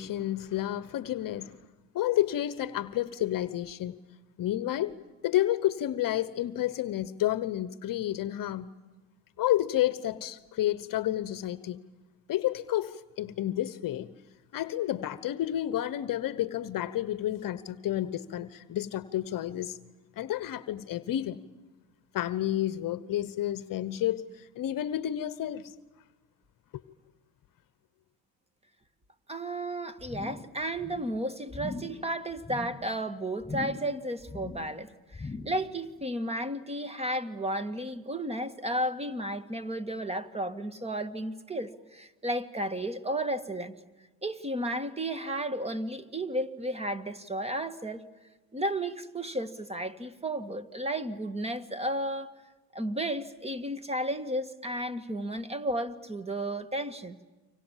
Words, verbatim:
patience, love, forgiveness, all the traits that uplift civilization. Meanwhile, the devil could symbolize impulsiveness, dominance, greed, and harm, all the traits that create struggle in society. When you think of it in this way, I think the battle between God and devil becomes battle between constructive and discon- destructive choices, and that happens everywhere. Families, workplaces, friendships, and even within yourselves. Uh, yes, and the most interesting part is that uh, both sides exist for balance. Like if humanity had only goodness, uh, we might never develop problem solving skills like courage or resilience. If humanity had only evil, we had destroy ourselves. The mix pushes society forward. Like goodness uh, builds, evil challenges, and human evolve through the tensions.